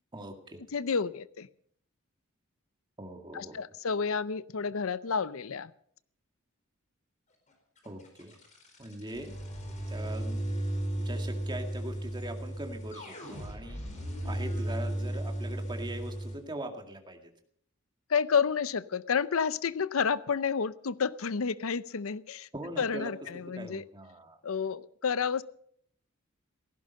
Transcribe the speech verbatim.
Okay. तिथे देऊन येते. हो, हो, अशा हो. सवयी आम्ही थोड्या घरात लावलेल्या. ओके. म्हणजे अ, ज्या शक्य आहेत त्या गोष्टी तरी आपण कमी करू शकतो आणि आहेत घरात जर आपल्याकडे पर्यायी वस्तू तर त्या वापरल्या पाहिजेत. काही करू नाही शकत. कारण प्लास्टिकनं खराब पण नाही होत, तुटत पण नाही, काहीच नाही. ते हो ना, करणार त्याला काय तसं तर काय म्हणजे होत हां. अ, करावंच